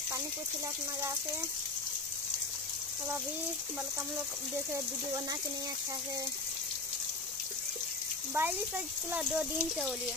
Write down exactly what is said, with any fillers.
पानी पूछला लगा के। अब अभी बल्कि हम लोग देख रहे वीडियो बना के नहीं अच्छा से बाईस तक दो दिन से हो रही है।